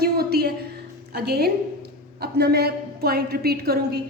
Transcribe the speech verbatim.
क्यों होती है? अगेन अपना मैं पॉइंट रिपीट करूँगी,